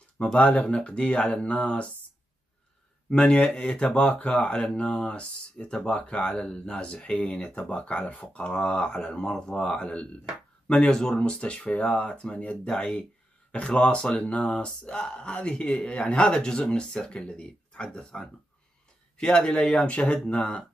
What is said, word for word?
مبالغ نقدية على الناس، من يتباكى على الناس، يتباكى على النازحين، يتباكى على الفقراء، على المرضى، على من يزور المستشفيات، من يدعي إخلاصا للناس. هذه يعني هذا جزء من السيرك الذي نتحدث عنه. في هذه الأيام شهدنا